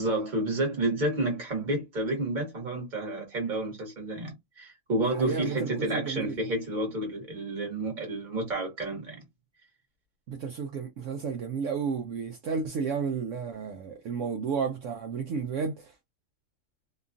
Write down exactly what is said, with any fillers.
بالظبط، وبالذات بالذات انك حبيت بريكنج باد، فطبعا انت هتحب قوي المسلسل ده يعني. وبرضه حاليا في بيتر حته سول الاكشن، في جميل. حته برضه ال- ال- الم- المتعه والكلام ده يعني. بيتر سول جم- مسلسل جميل قوي، وبيسترسل يعمل آه، الموضوع بتاع بريكنج باد